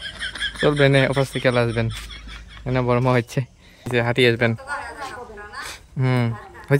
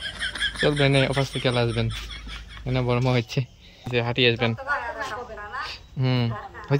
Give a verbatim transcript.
সব ডেনে অফার থেকে আসবেন, এনে বড় মা হচ্ছে যে হাঁটি আসবেন। হুম